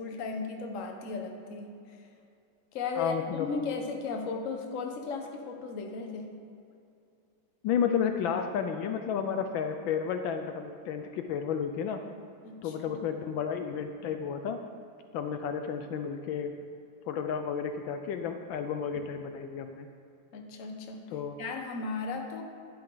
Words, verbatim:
School time की तो बात ही अलग थी। क्या हाँ लैपटॉप में मतलब कैसे, क्या फोटोज, कौन सी क्लास की फोटोज देख रहे थे? नहीं मतलब ऐसे क्लास का नहीं है, मतलब हमारा फे, फेयरवेल टाइम का था, मतलब टेंथ की फेयरवेल हुई थी ना। तो मतलब अच्छा। उसमें एकदम बड़ा इवेंट टाइप हुआ था। तो हमने सारे फ्रेंड्स ने मिलके फोटोग्राफ वगैरह खिंचा के एकदम एल्बम वगैरह टाइप बनाई थी हमने। अच्छा अच्छा। तो यार हमारा तो